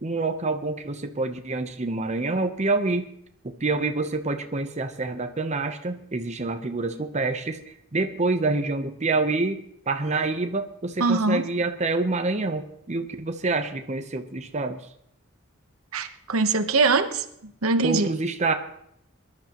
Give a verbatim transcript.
Um local bom que você pode ir antes de ir no Maranhão é o Piauí. O Piauí você pode conhecer a Serra da Canastra, existem lá figuras rupestres. Depois da região do Piauí, Parnaíba, você Aham. consegue ir até o Maranhão. E o que você acha de conhecer outros estados? Conheceu o que antes? Não entendi. Outros estados.